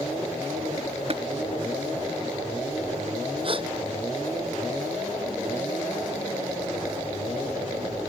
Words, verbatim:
(no speech)